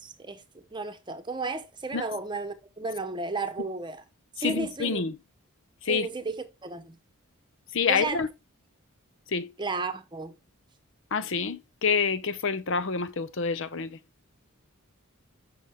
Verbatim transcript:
es, no, no es todo. ¿Cómo es? Siempre no. me hago me, me, el nombre, la rubia. Sydney Sweeney. Sí, sí, sí, te dije cosas. Sí, a ella. Sí. La amo. Ah, sí. ¿Qué, ¿Qué fue el trabajo que más te gustó de ella, ponele?